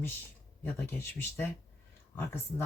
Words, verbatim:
ya da geçmişte arkasından